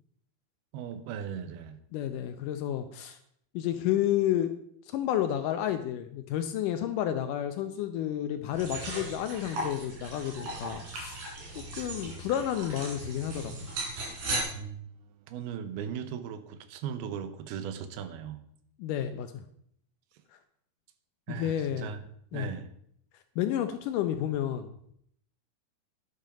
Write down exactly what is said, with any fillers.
어, 네네. 네네. 그래서 이제 그 선발로 나갈 아이들, 결승에 선발에 나갈 선수들이 발을 맞춰보지 않은 상태에서 이제 나가게 되니까 조금 불안한 마음이 들긴 하더라고요. 오늘 맨유도 그렇고 토트넘도 그렇고 둘 다 졌잖아요. 네, 맞아요. 에이, 이게 진짜. 네. 네. 맨유랑 토트넘이 보면